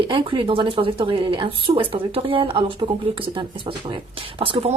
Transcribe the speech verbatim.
inclus dans un espace vectoriel et un sous-espace vectoriel, alors je peux conclure que c'est un espace vectoriel. Parce que pour moi,